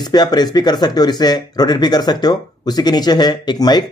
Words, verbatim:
इस पे आप प्रेस भी कर सकते हो और इसे रोटेट भी कर सकते हो। उसी के नीचे है एक माइक